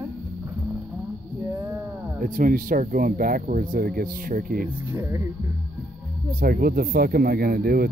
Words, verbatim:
Yeah. It's when you start going backwards that it gets tricky. It's scary. It's like, what the fuck am I gonna do with